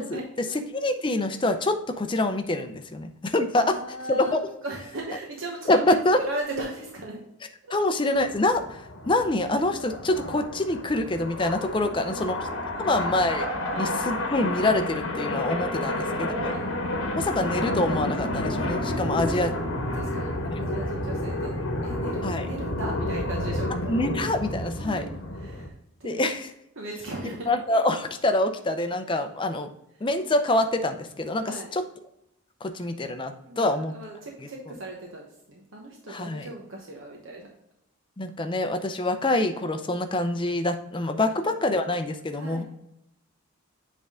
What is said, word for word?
で、セキュリティの人はちょっとこちらを見てるんですよね。なんか、その、一応ちょっと作られてたんですかね。かもしれないです。な、何あの人ちょっとこっちに来るけどみたいなところから、その一晩前にすっごい見られてるっていうのは思ってたんですけど、まさか寝ると思わなかったんでしょうね。しかもアジア、確かに、アジア人女性って、え、寝る、はい、寝るんだみたいな感じでしょうか。寝たみたいな、はい。で、目つけなんか起きたら起きたで、なんかあのメンツは変わってたんですけど、なんかはい。ちょっとこっち見てるなとは思ったんあ、チェック、チェックですけど、されてたんですね。あの人は大丈い。夫かしらみたいな。なんかね、私若い頃そんな感じだ、まあバックパッカーではないんですけどはい。も、